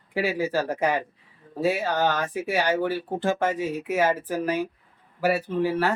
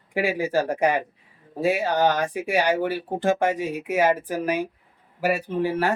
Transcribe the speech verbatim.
खेळले चालतं, काय अडचण म्हणजे असे काही आई वडील कुठं पाहिजे हे काही अडचण नाही. बऱ्याच मुलींना